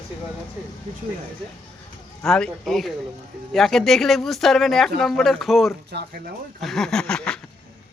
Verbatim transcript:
আর একে দেখলে বুঝতে পারবেন এক নম্বরের খোর।